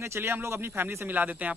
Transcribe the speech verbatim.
चलिए हम लोग अपनी फैमिली से मिला देते हैं।